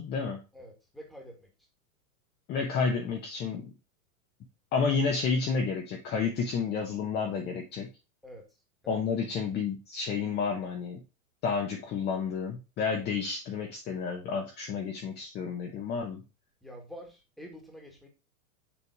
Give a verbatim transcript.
Değil mi? Evet ve kaydetmek için. Ve kaydetmek için. Ama yine şey için de gerekecek. Kayıt için yazılımlar da gerekecek. Evet. Onlar için bir şeyin var mı hani daha önce kullandığın veya değiştirmek istediğin, artık şuna geçmek istiyorum dediğin var mı? Ya var. Ableton'a geçmeyi